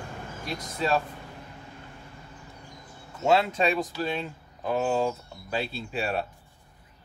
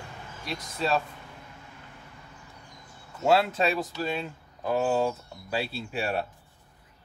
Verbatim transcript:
get yourself one tablespoon of baking powder.